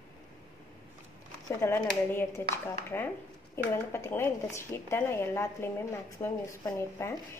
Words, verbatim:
So இதெல்லாம் நான் வெளியே எடுத்து வச்சு காட்டுறேன். இது வந்து பார்த்திங்கன்னா இந்த ஷீட் தான் நான் எல்லாத்துலேயுமே மேக்ஸிமம் யூஸ் பண்ணியிருப்பேன்.